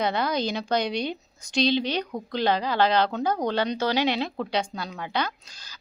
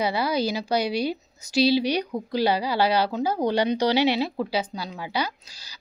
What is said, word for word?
కదా ఇనప ఇవి స్టీల్వి హుక్కులాగా, అలా కాకుండా ఉలన్తోనే నేను కుట్టేస్తున్నాను అనమాట.